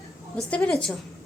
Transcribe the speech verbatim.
বুঝতে পেরেছো?